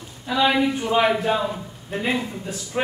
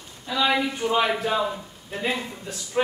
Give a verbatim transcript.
And I need to write down the length of the spread.